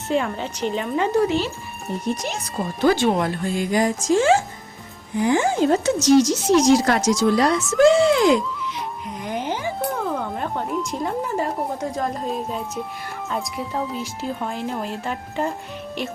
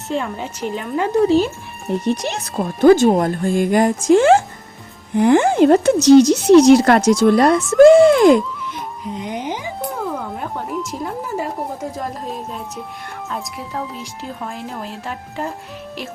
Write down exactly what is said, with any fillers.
সে আমরা ছিলাম না দুদিন, দেখেছিস কত জল হয়ে গেছে। হ্যাঁ, এবার তো জিজি সিজির কাছে চলে আসবে। হ্যাঁ গো, আমরা কদিন ছিলাম না, দেখো কত জল হয়ে গেছে। আজকে তাও বৃষ্টি হয় না, ওয়েদারটা